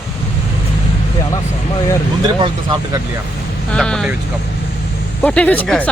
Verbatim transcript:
ஆனால் செம்மையாக இருக்குது. முந்திரி பழத்தை சாப்பிட்டு காட்டலையா? கொட்டையை வச்சுக்கோ. கொட்டையை வச்சு